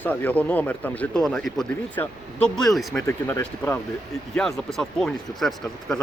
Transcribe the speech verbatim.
Записав його номер, там, жетона і подивіться. Добились ми таки нарешті правди. Я записав повністю, це сказав.